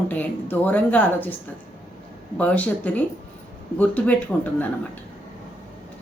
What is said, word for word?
ఉంటాయండి, దూరంగా ఆలోచిస్తుంది, భవిష్యత్తుని గుర్తుపెట్టుకుంటుంది అన్నమాట.